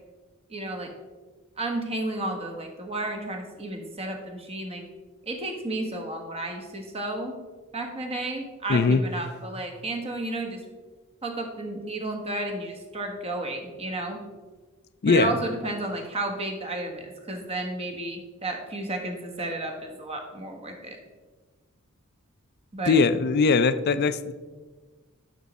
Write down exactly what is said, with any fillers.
you know, like untangling all the like the wire and trying to even set up the machine. Like it takes me so long when I used to sew back in the day. I've mm-hmm. given up, but like hand sewing, you know, just hook up the needle and thread and you just start going, you know. But yeah. It also depends on like how big the item is, because then maybe that few seconds to set it up is a lot more worth it. But yeah, yeah, that, that that's